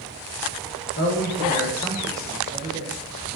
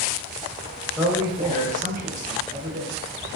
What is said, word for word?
Oh, we did. Some cases.